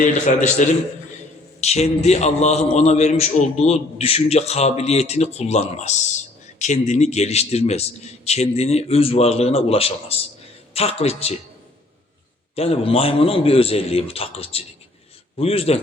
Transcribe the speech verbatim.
Değerli kardeşlerim, kendi Allah'ın ona vermiş olduğu düşünce kabiliyetini kullanmaz. Kendini geliştirmez. Kendini öz varlığına ulaşamaz. Taklitçi. Yani bu maymunun bir özelliği bu taklitçilik. Bu yüzden